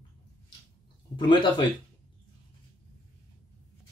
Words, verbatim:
O primeiro está feito.